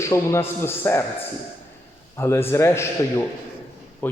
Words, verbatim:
що в нас в серці. Але зрештою,